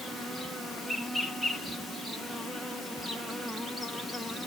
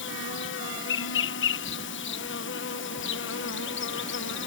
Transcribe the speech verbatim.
(no speech)